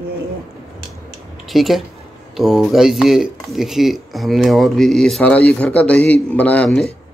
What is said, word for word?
ठीक है। तो गाइस ये देखिए हमने और भी ये सारा ये घर का दही बनाया हमने।